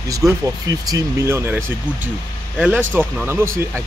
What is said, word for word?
is going for fifty million naira. It's a good deal. And let's talk now. I'm not saying I